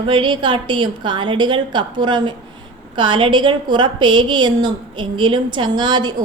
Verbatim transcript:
വഴി കാട്ടിയും കാലടികൾക്കപ്പുറമേ കാലടികൾക്കുറപ്പേകിയെന്നും എങ്കിലും ചങ്ങാതി